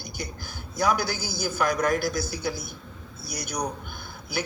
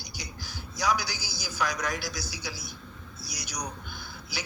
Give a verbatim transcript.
ठीक है। यहाँ पे देखिए ये फाइब्राइड है बेसिकली, ये जो